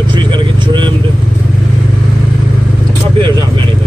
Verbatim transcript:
The tree's got to get trimmed. I bet there's not many.